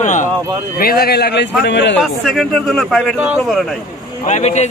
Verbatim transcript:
বেজা গায়ে লাগলে স্পিডোমিটার পাঁচ সেকেন্ডের জন্য প্রাইভেটে উঠতে পারে নাই প্রাইভেটে